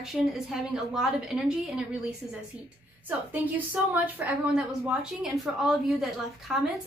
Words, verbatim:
is having a lot of energy and it releases as heat. So thank you so much for everyone that was watching and for all of you that left comments.